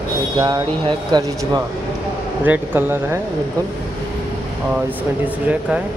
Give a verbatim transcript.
गाड़ी है करिश्मा, red colour है बिल्कुल, और इसमें डिस्क ब्रेक है।